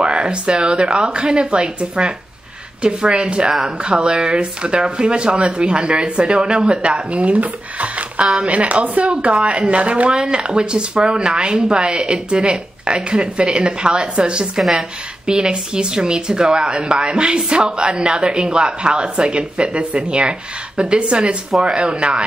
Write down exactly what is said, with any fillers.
for. So they're all kind of like different different um, colors, but they're pretty much all in the three hundred, so I don't know what that means. Um, and I also got another one which is four oh nine, but it didn't, I couldn't fit it in the palette, so it's just gonna be an excuse for me to go out and buy myself another Inglot palette so I can fit this in here. But this one is four oh nine.